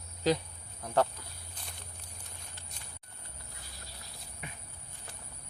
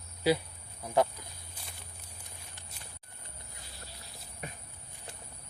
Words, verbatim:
Oke, mantap.